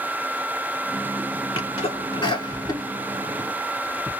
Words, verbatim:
(no speech)